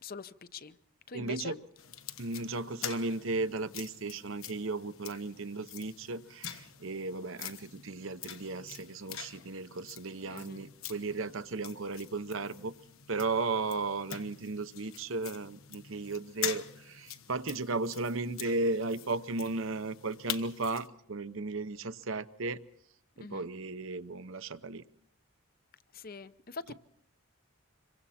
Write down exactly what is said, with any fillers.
solo su P C. Tu invece? Invece mh, gioco solamente dalla PlayStation, anche io ho avuto la Nintendo Switch e vabbè anche tutti gli altri D S che sono usciti nel corso degli anni, quelli in realtà ce li ho ancora, li conservo, però la Nintendo Switch anche io zero. Infatti giocavo solamente ai Pokémon eh, qualche anno fa, con il duemiladiciassette, e Mhm. poi boh, me l'ho lasciata lì. Sì, infatti